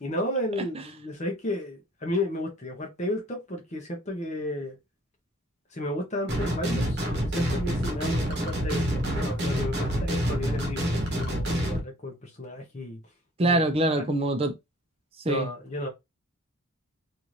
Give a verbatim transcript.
Y no, el, ¿sabes qué? A mí me gustaría jugar tabletop porque siento que si me gusta Play cuatro, siento que si me hay que jugar tabletop, lo que me gusta es poder decir, hablar con el personaje y... Claro, claro, como... To- sí. No, yo no.